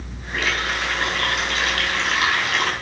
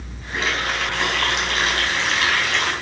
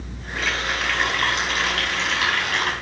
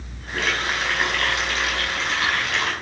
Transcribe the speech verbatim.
(no speech)